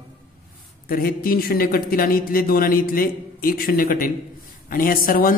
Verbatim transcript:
तर हे तीन शून्य कटतील आणि इथले दोन आणि इथले एक शून्य कटेल आणि ह्या सर्वांचा